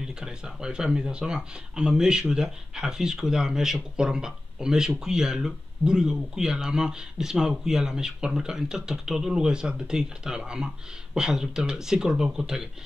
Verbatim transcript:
heli karaysaa way fahmaysaa Soomaa ama meeshooda xafiiskooda meesha ku qoranba oo meesha ku yaalo guriga uu ku yaalo ama dhismaha uu ku yaalo meesha ku qoran marka inta tagtood u lugaysaad batay kartaa ama waxaad rabtaa si kolba ku tagay